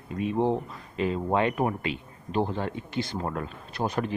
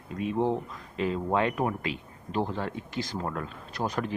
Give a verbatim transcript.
Vivo Y twenty दो हज़ार इक्कीस मॉडल चौंसठ